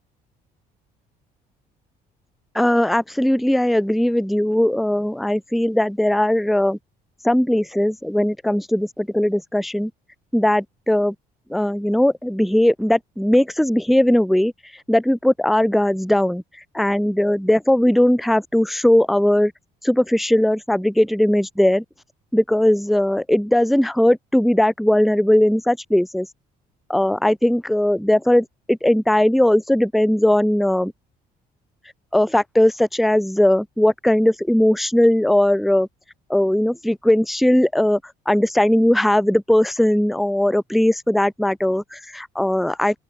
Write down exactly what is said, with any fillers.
Uh, absolutely, I agree with you. Uh, I feel that there are uh, some places when it comes to this particular discussion that uh, uh, you know behave that makes us behave in a way that we put our guards down, and uh, therefore we don't have to show our superficial or fabricated image there, because uh, it doesn't hurt to be that vulnerable in such places. Uh, I think uh, therefore it, it entirely also depends on. Uh, uh, factors such as uh, what kind of emotional or uh, uh, you know frequential uh, understanding you have with a person or a place for that matter. Uh, I